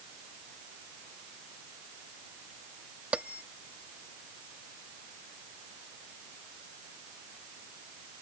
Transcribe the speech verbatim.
(no speech)